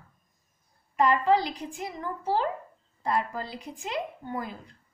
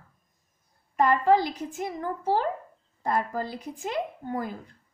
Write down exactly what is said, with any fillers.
তারপর লিখেছে নূপুর, তারপর লিখেছে ময়ূর।